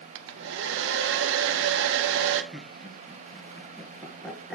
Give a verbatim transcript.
(no speech)